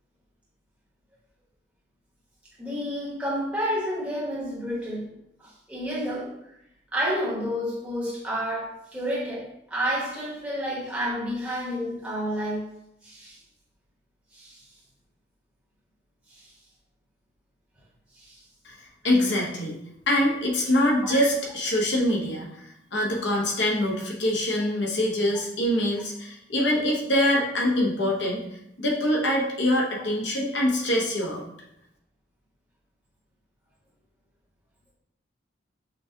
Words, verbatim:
The comparison game is brutal. Even though I know those posts are curated, I still feel like I'm behind in uh, line. Exactly. And it's not just social media. Uh, the constant notification, messages, emails, even if they are unimportant, they pull at your attention and stress you out.